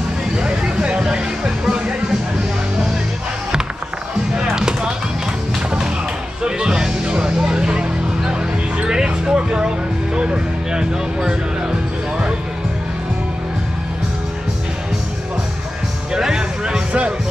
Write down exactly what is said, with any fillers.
They didn't score, bro. It's over. Yeah, don't worry about it. It's all right. Get your ass ready.